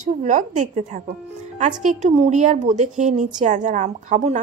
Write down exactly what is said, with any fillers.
Blog দেখতে থাকো। আজকে একটু মুড়ি আর বোঁদে খেয়ে নিচ্ছি, আজ আর আম খাবো না।